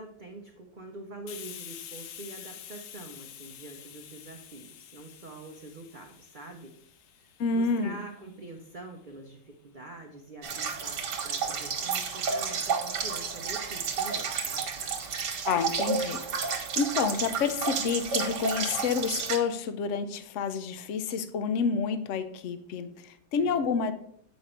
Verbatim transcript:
autêntico quando valoriza o esforço e a adaptação, assim, diante dos desafios, não só os resultados, sabe? Hum. Mostrar compreensão pelas dificuldades e abrir espaço para sugestões fortalece a confiança da equipe também, tá? Ah, entendi. Então, já percebi que reconhecer o esforço durante fases difíceis une muito a equipe. Tem alguma